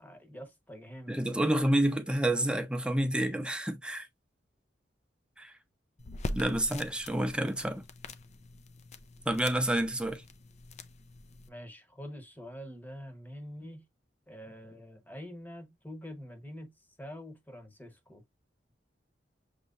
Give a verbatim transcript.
آه، يا اسطى جامد. كنت تقول نخاميدي كنت ههزقك، نخاميدي ايه كده. لا بس عايش هو الكبد فعلا. طب يلا اسأل انت سؤال. ماشي، خد السؤال ده مني. آه، أين توجد مدينة ساو فرانسيسكو؟